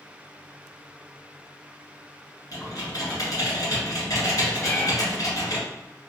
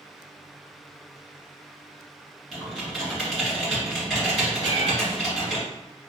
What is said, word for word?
(no speech)